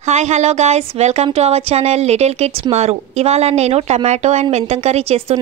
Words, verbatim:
Hi hello guys, welcome to our channel little kids మారు. ఇవాళ నేను టమాటో అండ్ మెంతం కర్రీ చేస్తున్నాను.